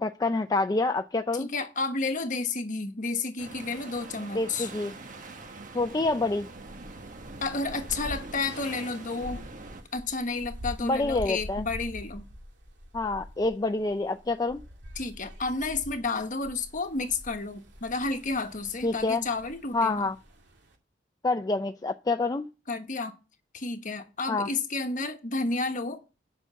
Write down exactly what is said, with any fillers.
ढक्कन हटा दिया, अब क्या करूं? ठीक है, अब ले लो देसी घी, देसी घी की ले लो दो चम्मच। देसी घी, छोटी या बड़ी? अगर अच्छा लगता है तो ले लो दो, अच्छा नहीं लगता तो ले बड़ी लो ले लेते एक, हैं। बड़ी ले लो। हाँ, एक बड़ी ले ली, अब क्या करूं? ठीक है, अब ना इसमें डाल दो और उसको मिक्स कर लो, मतलब हल्के हाथों से, ठीक है। ताकि चावल हाँ टूटे ना। हाँ, कर दिया मिक्स, अब क्या करूं? कर दिया। ठीक है, अब हाँ, इसके अंदर धनिया लो,